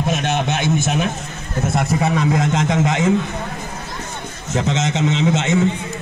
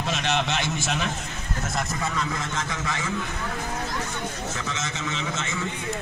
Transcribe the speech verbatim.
Ada Baim di sana. Kita saksikan ambilan canton Baim. Siapakah akan mengambil Baim?